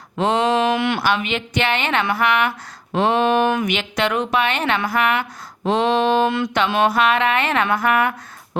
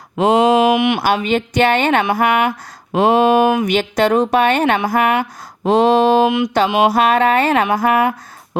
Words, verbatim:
ఓం అవ్యక్త్యాయ నమః. ఓం వ్యక్తరూపాయ నమః. ఓం తమోహారాయ నమః.